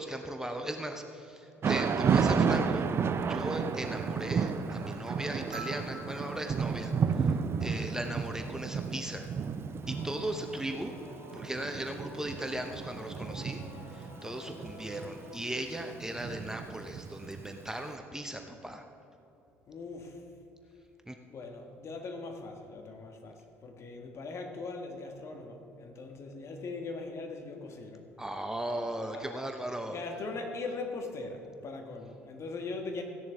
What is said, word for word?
que han probado. Es más, te, te voy a ser franco, yo enamoré a mi novia italiana, bueno, ahora es novia, eh, la enamoré con esa pizza. Y todo ese tribu, porque era, era un grupo de italianos cuando los conocí, todos sucumbieron. Y ella era de Nápoles, donde inventaron la pizza, papá. Uf. Bueno, yo la tengo más fácil, yo la tengo más fácil, porque mi pareja actual es gastrónoma, entonces ya se tienen que imaginar si yo cocino. ¡Oh, qué bárbaro! Gastrónoma y repostera, para colmo. Entonces yo ya